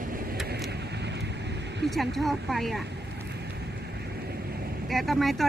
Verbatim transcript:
ที่ฉันชอบไปอ่ะแต่ทำไมตอน